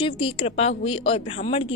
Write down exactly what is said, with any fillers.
शिव की कृपा हुई और ब्राह्मण की